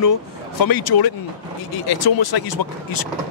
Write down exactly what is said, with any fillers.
No, for me, Joe Linton, he, he, it's almost like he's he's